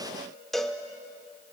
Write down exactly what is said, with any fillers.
(no speech)